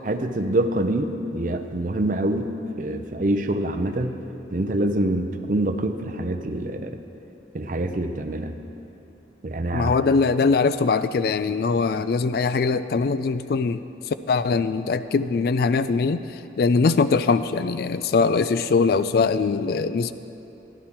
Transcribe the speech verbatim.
حته الدقه دي هي مهمه قوي في, في اي شغل عامه، ان انت لازم تكون دقيق في الحاجات اللي في الحاجات اللي بتعملها ما يعني. هو ده اللي ده اللي عرفته بعد كده، يعني ان هو لازم اي حاجه تعملها لازم تكون فعلا متاكد منها مية في المية، لان الناس ما بترحمش، يعني سواء رئيس الشغل او سواء الناس